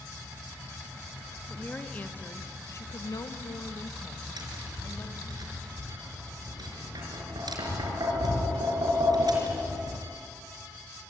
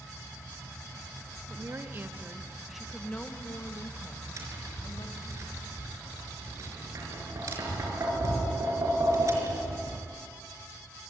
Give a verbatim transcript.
But Mary answered she could no more leave home, and left him.